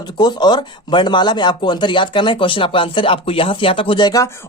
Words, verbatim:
कोश और वर्णमाला में आपको अंतर याद करना है। क्वेश्चन आपका आंसर आपको यहां से यहां तक हो जाएगा